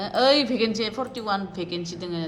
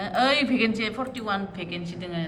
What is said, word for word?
ओइ vacancy forty one vacancy दोङो